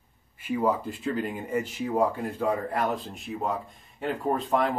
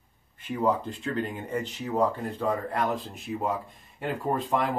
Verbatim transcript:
Shewak Distributing and Ed Shewak and his daughter Allison Shewak. And of course, Fine